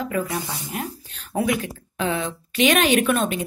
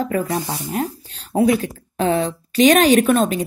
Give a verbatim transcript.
Program பாருங்க. உங்களுக்கு கிளியரா இருக்கணும் அப்படிங்கிறது